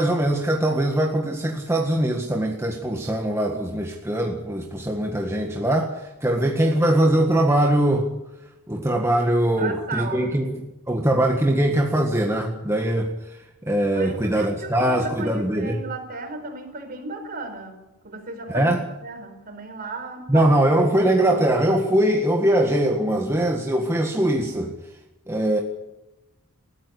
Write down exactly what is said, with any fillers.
Mais ou menos que talvez vai acontecer com os Estados Unidos também, que está expulsando lá os mexicanos, expulsando muita gente lá. Quero ver quem que vai fazer o trabalho, o trabalho, que ninguém, o trabalho que ninguém quer fazer, né? Daí é, cuidar das casas, cuidar do bebê. A Inglaterra também foi bem bacana. Você já foi é? na Inglaterra? Também lá? Não, não, eu não fui na Inglaterra. Eu fui, eu viajei algumas vezes, eu fui à Suíça. É,